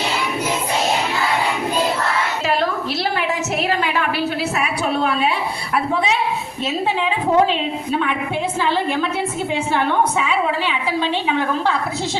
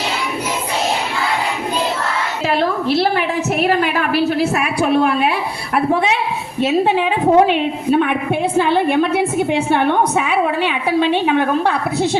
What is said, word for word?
இல்ல மேடம் செய்யற மேடம் அப்படின்னு சொல்லி சார் சொல்லுவாங்க. அது போக எந்த நேரம் போன் நம்ம பேசினாலும் எமர்ஜென்சிக்கு பேசினாலும் சார் உடனே அட்டன் பண்ணி நம்மளை ரொம்ப அப்ரிசியேஷன்